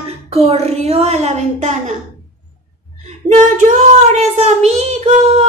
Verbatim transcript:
corrió a la ventana. ¡No llores, amigo!